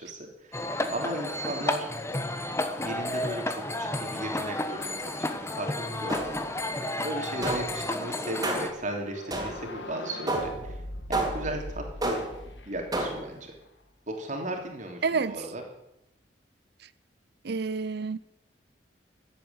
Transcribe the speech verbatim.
Ama insanlar yerinde böyle çok ciddi yerine böyle şeyleri yakıştırmayı seviyor, eksenleştirmeyi seviyor bazı şeyleri. Yani güzel, tatlı bir yaklaşım bence. doksanlar dinliyor musun bu Evet. arada? Eee